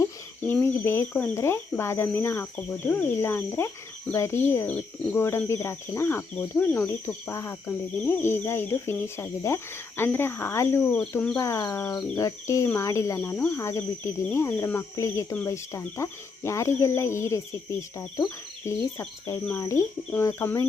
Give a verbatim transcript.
ನಿಮಗೆ ಬೇಕು ಅಂದರೆ ಬಾದಾಮಿನ ಹಾಕ್ಕೋಬೋದು, ಇಲ್ಲ ಅಂದರೆ ಬರೀ ಗೋಡಂಬಿ ದ್ರಾಕ್ಷಿನ ಹಾಕ್ಬೋದು. ನೋಡಿ ತುಪ್ಪ ಹಾಕ್ಕೊಂಡಿದ್ದೀನಿ. ಈಗ ಇದು ಫಿನಿಶ್ ಆಗಿದೆ. ಅಂದರೆ ಹಾಲು ತುಂಬ ಗಟ್ಟಿ ಮಾಡಿಲ್ಲ ನಾನು, ಹಾಗೆ ಬಿಟ್ಟಿದ್ದೀನಿ. ಅಂದರೆ ಮಕ್ಕಳಿಗೆ ತುಂಬ ಇಷ್ಟ ಅಂತ. ಯಾರಿಗೆಲ್ಲ ಈ ರೆಸಿಪಿ ಇಷ್ಟ ಆಯಿತು ಪ್ಲೀಸ್ ಸಬ್ಸ್ಕ್ರೈಬ್ ಮಾಡಿ, ಕಮೆಂಟ್